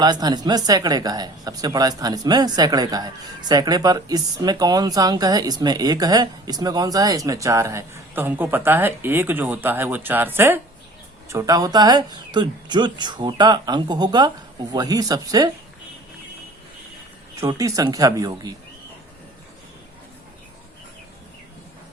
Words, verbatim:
बड़ा स्थान इसमें सैकड़े का है, सबसे बड़ा स्थान इसमें सैकड़े का है। सैकड़े पर इसमें कौन सा अंक है, इसमें एक है, इसमें कौन सा है, इसमें चार है। तो हमको पता है एक जो होता है वो चार से छोटा होता है, तो जो छोटा अंक होगा वही सबसे छोटी संख्या भी होगी।